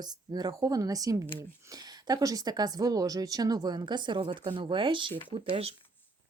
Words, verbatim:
нараховано на сім днів. Також ось така зволожуюча новинка, сироватка Новейш, яку теж